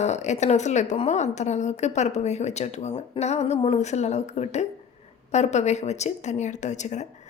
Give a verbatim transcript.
எத்தனை விசில் வைப்போமோ அத்தனை அளவுக்கு பருப்பை வேக வச்சு விட்டுக்குவாங்க. நான் வந்து மூணு விசில் அளவுக்கு விட்டு பருப்பை வேக வச்சு தனியாக எடுத்து வச்சுக்கிறேன்.